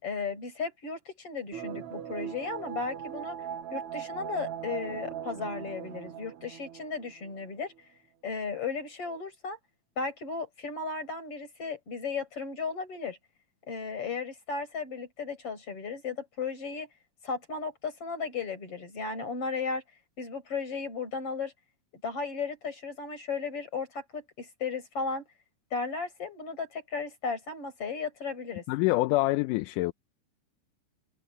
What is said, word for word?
Eee, biz hep yurt içinde düşündük bu projeyi ama belki bunu yurt dışına da, eee, pazarlayabiliriz. Yurt dışı için de düşünülebilir. Eee, öyle bir şey olursa belki bu firmalardan birisi bize yatırımcı olabilir. Eee, eğer isterse birlikte de çalışabiliriz ya da projeyi satma noktasına da gelebiliriz. Yani onlar eğer biz bu projeyi buradan alır, daha ileri taşırız ama şöyle bir ortaklık isteriz falan derlerse bunu da tekrar istersen masaya yatırabiliriz. Tabii o da ayrı bir şey.